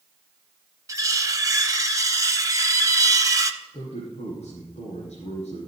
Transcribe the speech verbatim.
Tufted oaks and thorns rose